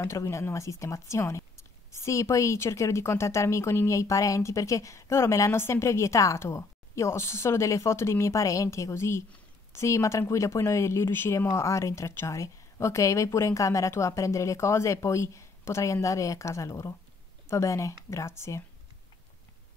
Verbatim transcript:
non trovi una nuova sistemazione. Sì, poi cercherò di contattarmi con i miei parenti, perché loro me l'hanno sempre vietato. Io ho solo delle foto dei miei parenti e così. Sì, ma tranquilla, poi noi li riusciremo a rintracciare. Ok, vai pure in camera tu a prendere le cose e poi potrai andare a casa loro. Va bene, grazie.